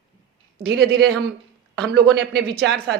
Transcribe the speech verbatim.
धीरे धीरे हम हम लोगों ने अपने विचार साझा